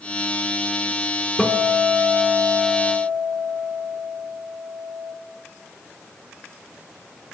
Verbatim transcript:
(no speech)